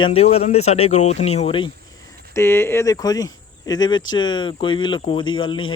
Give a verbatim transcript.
ਜਾਂਦੇ ਉਹ ਕਹਿੰਦੇ ਸਾਡੇ ਗਰੋਥ ਨਹੀਂ ਹੋ ਰਹੀ। ਤੇ ਇਹ ਦੇਖੋ ਜੀ, ਇਹਦੇ ਵਿੱਚ ਕੋਈ ਵੀ ਲੁਕੋ ਦੀ ਗੱਲ ਨਹੀਂ ਹੈ।